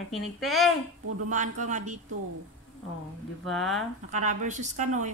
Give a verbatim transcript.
Kinig te, pudumaan ka nga dito. Oh, di ba? Naka-rubber shoes ka no.